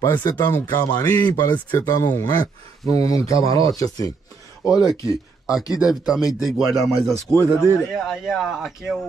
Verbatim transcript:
Parece que você tá num camarim, parece que você tá num, né, num, num camarote assim. Olha aqui, aqui deve também ter que guardar mais as coisas Não, dele. Aí, aí aqui é o